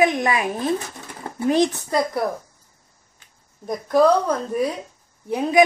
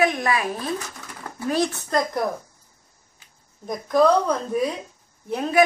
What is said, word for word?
The line meets the curve. The curve வந்து எங்க